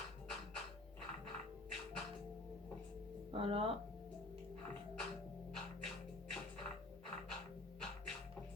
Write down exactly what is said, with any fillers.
Ara